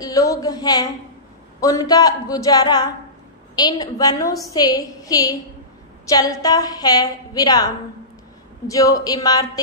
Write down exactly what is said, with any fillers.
लोग हैं उनका गुजारा इन वनों से ही चलता है विराम। जो इमारतें